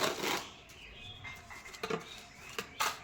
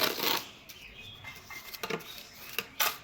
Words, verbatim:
(no speech)